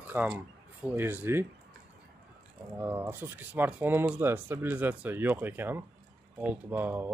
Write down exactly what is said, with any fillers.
ham Full H D. Afsuski smartfonimizda stabilizatsiya yo'q ekan. olti barobar